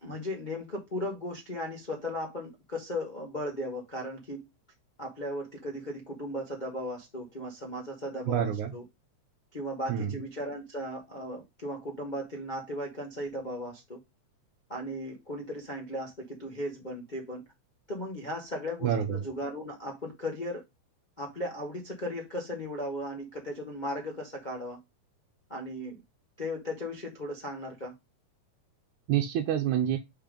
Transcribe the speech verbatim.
म्हणजे नेमकं पूरक गोष्टी आणि स्वतःला आपण कसं अ, बळ द्यावं? कारण की आपल्यावरती कधी-कधी कुटुंबाचा दबाव असतो किंवा समाजाचा दबाव बरोबर. असतो किंवा बाकीच्या हं. विचारांचा अ, किंवा कुटुंबातील नातेवाईकांचाही दबाव असतो आणि कोणीतरी सांगितलं असतं, की "तू हेच बन, ते बन." तर मग ह्या सगळ्या गोष्टीला बरोबर. झुगारून आपण करियर आपल्या आवडीचं करियर कसं निवडावं आणि क त्याच्यातून मार्ग कसा काढावा? आणि ते त्याच्याविषयी थोडं सांगणार का? निश्चितच म्हणजे